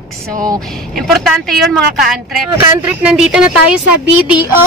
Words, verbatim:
So, importante yun mga ka-antrip. Mga ka-antrip, nandito na tayo sa B D O.